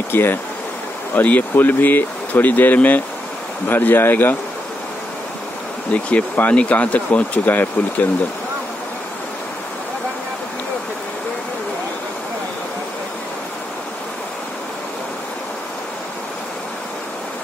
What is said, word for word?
की है और ये पुल भी थोड़ी देर में भर जाएगा। देखिए पानी कहाँ तक पहुँच चुका है पुल के अंदर।